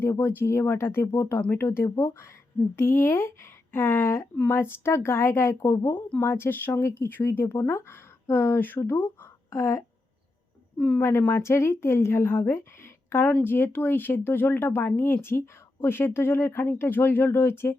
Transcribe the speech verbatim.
দেব, জিরে বাটা দেব, টমেটো দেব, দিয়ে মাছটা গায়ে গায়ে করব। মাছের সঙ্গে কিছুই দেব না, শুধু মানে মাছেরই তেল ঝাল হবে। কারণ যেহেতু এই সেদ্ধ ঝোলটা বানিয়েছি, ওই সেদ্ধ ঝোলের খানিকটা ঝোল ঝোল রয়েছে,